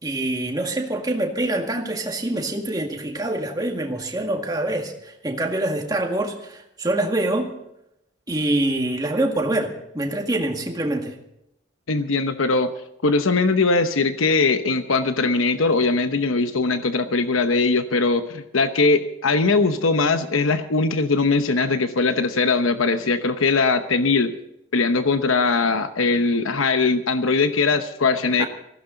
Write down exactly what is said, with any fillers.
Y no sé por qué me pegan tanto, es así, me siento identificado y las veo y me emociono cada vez. En cambio las de Star Wars, yo las veo y las veo por ver, me entretienen simplemente. Entiendo, pero curiosamente te iba a decir que en cuanto a Terminator, obviamente yo me he visto una que otra película de ellos, pero la que a mí me gustó más es la única que tú no mencionaste, que fue la tercera, donde aparecía, creo que la T mil peleando contra el, ajá, el androide que era Schwarzenegger.